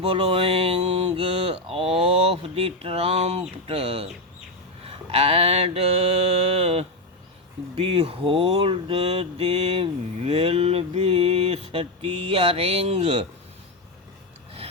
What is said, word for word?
blowing of the trumpet, and uh, behold, they will be stirring